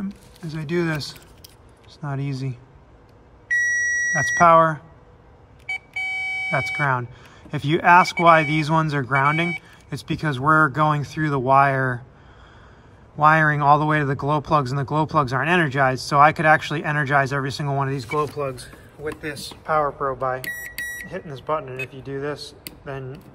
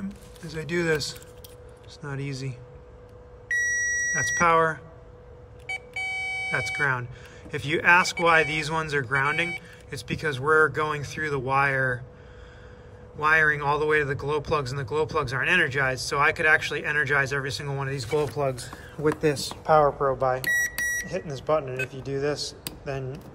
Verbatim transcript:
As I do this, it's not easy. That's power, that's ground. If you ask why these ones are grounding, it's because we're going through the wire, wiring all the way to the glow plugs, and the glow plugs aren't energized. So I could actually energize every single one of these glow plugs with this power probe by hitting this button. And if you do this, then